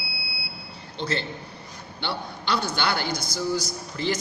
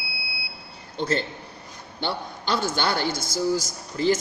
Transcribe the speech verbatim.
Okay, now after that it shows please